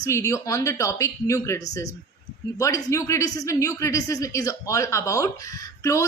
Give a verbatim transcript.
video on the topic new criticism. What is new criticism? New criticism is all about close